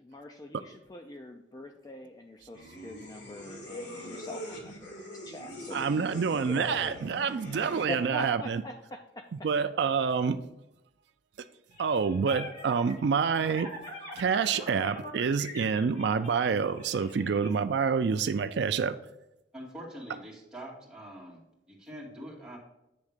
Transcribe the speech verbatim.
Marshall, you should put your birthday and your social security number and your cell phone number in the chat. So I'm not doing that. That's definitely not happening. But, um, oh, but um, my Cash App is in my bio. So if you go to my bio, you'll see my Cash App. Unfortunately, they stopped. Um, you can't do it on